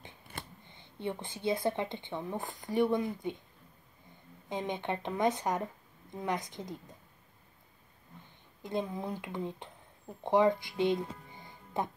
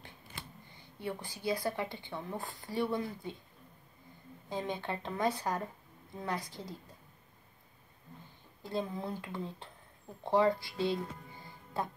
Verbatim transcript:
E eu consegui essa carta aqui, ó. Meu Flygon V. É a minha carta mais rara e mais querida. Ele é muito bonito. O corte dele tá